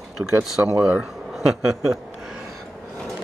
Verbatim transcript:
to get somewhere.